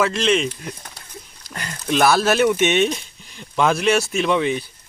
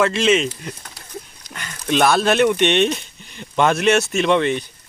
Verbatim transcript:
पडले, लाल झाले होते, भाजले असतील भावेश.